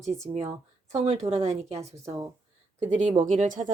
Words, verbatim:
짖으며 성을 돌아다니게 하소서. 그들이 먹이를 찾아